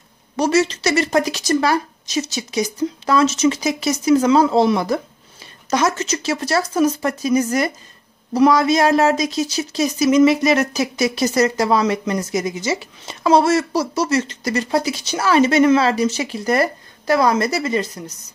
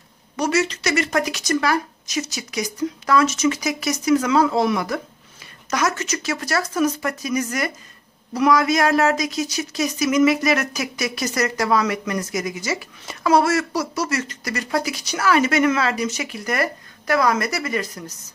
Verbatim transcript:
Bu büyüklükte bir patik için ben çift çift kestim. Daha önce çünkü tek kestiğim zaman olmadı. Daha küçük yapacaksanız patiğinizi bu mavi yerlerdeki çift kestiğim ilmekleri tek tek keserek devam etmeniz gerekecek. Ama bu, bu, bu büyüklükte bir patik için aynı benim verdiğim şekilde devam edebilirsiniz.